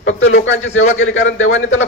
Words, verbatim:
फक्त लोकांची सेवा केली, कारण देवाने त्याला